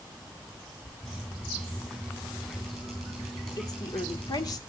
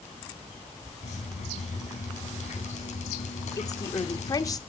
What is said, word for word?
It's the early twenties.